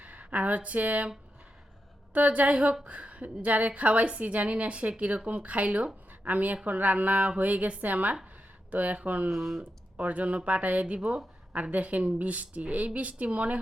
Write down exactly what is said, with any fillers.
আর হচ্ছে তো যাই হোক, যারে খাওয়াইছি জানি না সে কীরকম খাইলো। আমি এখন রান্না হয়ে গেছে আমার, তো এখন ওর জন্য পাঠাইয়ে দিব। আর দেখেন বৃষ্টি, এই বৃষ্টি মনে